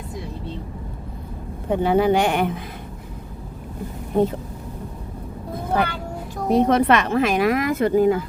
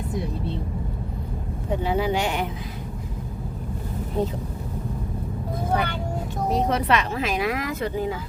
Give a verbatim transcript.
เสืออีวิวเพิ่นนั่นนั่นแหละมีมีคนฝากมาให้นะชุดนี้นะ